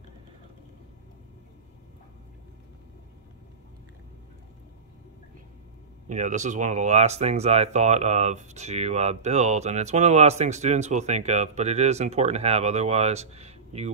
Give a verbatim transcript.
You know, this is one of the last things I thought of to uh, build, and it's one of the last things students will think of, but it is important to have, otherwise